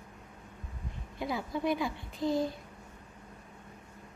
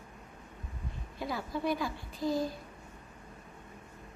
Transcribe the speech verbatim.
จะดับก็ไม่ดับสักที